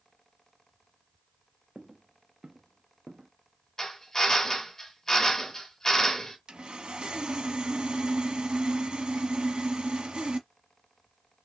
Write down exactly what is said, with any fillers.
(no speech)